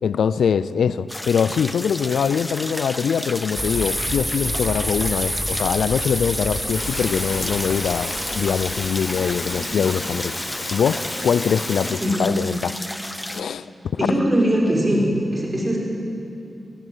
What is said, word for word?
Entonces, eso. Pero sí, yo creo que me va bien también con la batería, pero como te digo, sí o sí necesito cargarlo una vez. O sea, a la noche lo tengo que cargar sí o sí porque no, no me dura, digamos, un día y medio, como decía algunos amigos. ¿Vos cuál crees que es la principal desventaja? Y yo creería que sí, ese, ese es